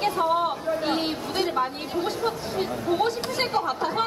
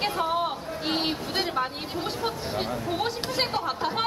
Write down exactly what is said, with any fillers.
께서 이 무대를 많이 보고 싶어 보고 싶으실 것 같아서